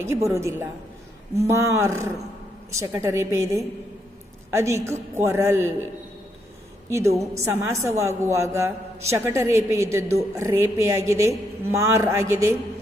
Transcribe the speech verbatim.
ಬರೋದಿಲ್ಲ. ಮಾರ್ ಶಕಟ ರೇಪೆ ಇದೆ, ಅದಕ್ಕೆ ಕೊರಲ್. ಇದು ಸಮಾಸವಾಗುವಾಗ ಶಕಟ ರೇಪೆ ಇದ್ದದ್ದು ರೇಪೆ ಆಗಿದೆ, ಮಾರ್ ಆಗಿದೆ.